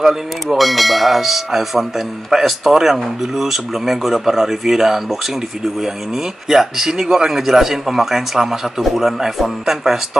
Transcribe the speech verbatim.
Kali ini gue akan ngebahas iPhone X P S Store yang dulu sebelumnya gue udah pernah review dan unboxing di video gue yang ini. Ya, di sini gue akan ngejelasin pemakaian selama satu bulan iPhone X P S Store